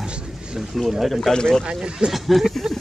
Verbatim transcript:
đừng luôn ở trong cây đừng luôn